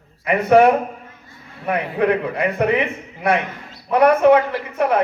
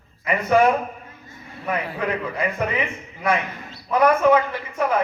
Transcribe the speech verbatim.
Answer nine. Very good. Answer is nine. मला असं वाटलं की चला